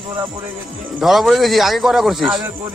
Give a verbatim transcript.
ধরা পড়ে গেছি। ধরা পড়ে গেছি আগে করা করছিস?